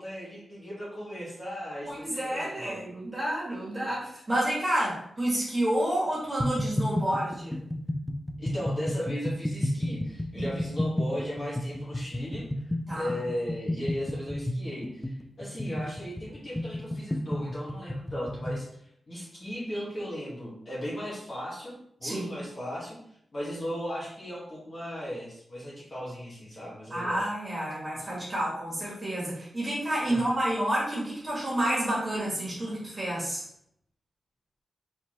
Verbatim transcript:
né? Que ninguém pra começar. Pois é, né? Não dá, não dá. Mas vem cá, tu esquiou ou tu andou de snowboard? Então, dessa vez eu fiz esqui. Eu já fiz snowboard há mais tempo no Chile. Tá. É, e aí dessa vez eu esquiei. Assim, eu achei, tem muito tempo também que eu fiz snow, então eu não lembro tanto, mas esqui, pelo que eu lembro, é bem mais fácil, muito Sim. mais fácil, mas snow eu acho que é um pouco mais, mais radicalzinho assim, sabe? Mais ah, é, mais radical, com certeza. E vem cá, em Nova York, o que, que tu achou mais bacana, assim, de tudo que tu fez?